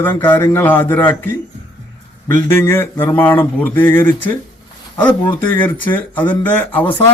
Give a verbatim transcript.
കാര്യങ്ങൾ ഹാജരാക്കി ബിൽഡിംഗ് നിർമ്മാണം പൂർത്തീകരിച്ച് അത് പൂർത്തീകരിച്ച് അതിന്റെ അവസാന